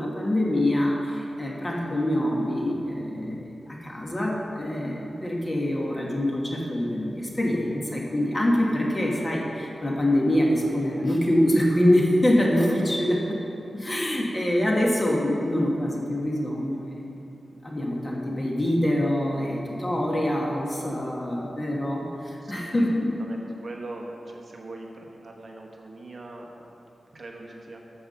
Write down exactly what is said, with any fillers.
La pandemia, ehm, pratico il mio hobby, ehm, a casa, ehm, perché ho raggiunto un certo livello di esperienza e quindi anche perché sai con la pandemia le scuole erano chiuse, quindi era difficile. E adesso non ho quasi più bisogno e abbiamo tanti bei video e tutorials, eh, vero? Sì, assolutamente. Su quello, cioè se vuoi praticarla in autonomia, credo che ci sia